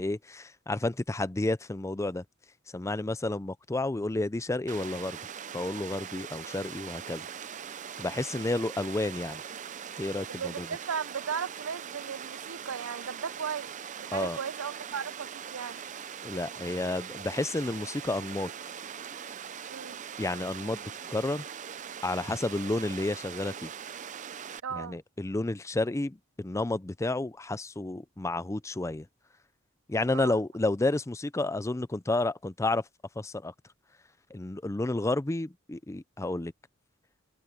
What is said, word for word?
ايه، عارفه انت تحديات في الموضوع ده. يسمعني مثلا مقطوعه ويقول لي يا دي شرقي ولا غربي، فاقول له غربي او شرقي وهكذا. بحس ان هي له الوان يعني. ايه رايك في بت- الموضوع ده؟ بتفهم، بتعرف تميز بين الموسيقى يعني، ده ده كويس. دي حاجة اه. كويسة أول مرة أعرفها فيك يعني. لا، هي بحس ان الموسيقى انماط. امم. يعني انماط بتتكرر على حسب اللون اللي هي شغاله فيه. اه. يعني اللون الشرقي النمط بتاعه حاسه معهود شويه. يعني انا اه. لو لو دارس موسيقى اظن كنت هقرا كنت هعرف افسر اكتر. اللون الغربي هقول لك